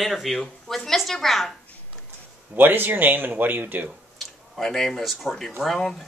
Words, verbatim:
Interview with Mister Brown. What is your name and what do you do? My name is Courtney Brown